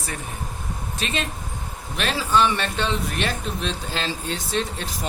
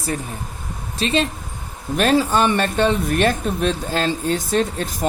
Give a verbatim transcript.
Acid है, ठीक है। When a metal react with N acid it